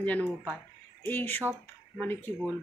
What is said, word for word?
যেন উপায়, এই সব মানে কি বলবো,